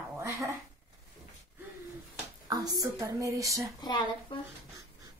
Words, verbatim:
A super miriše. Prelepo.